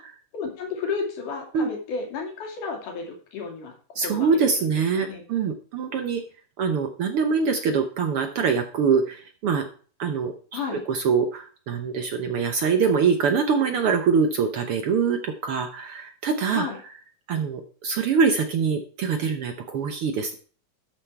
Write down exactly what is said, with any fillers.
でもちゃんとフルーツはうん。食べて、何かしらは食べるようには心がそうですけてるんですね。ね。うん、ほんとに、あの、なんでもいいんですけど、パンがあったら焼く、まあ、あの、それはい。こそ、なんでしょうね、ま、野菜でもいいかなと思いながらフルーツを食べるとか、ただ、はい。あの、それより先に手が出るのはやっぱコーヒーです。